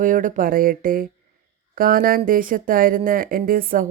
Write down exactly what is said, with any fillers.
യോട് പറയട്ടെ, കാനാൻ ദേശത്തായിരുന്ന എൻ്റെ സഹോ